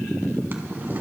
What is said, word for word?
(no speech)